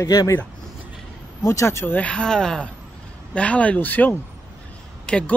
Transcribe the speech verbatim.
Que mira, muchacho, deja, deja la ilusión. Que